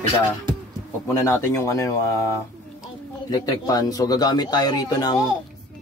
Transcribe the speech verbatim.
Teka, huwag muna natin yung ano, uh, electric fan. So gagamit tayo rito ng